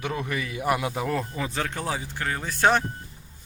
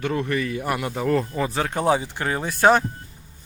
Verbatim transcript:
Другий, а, надо, о, от, дзеркала відкрилися.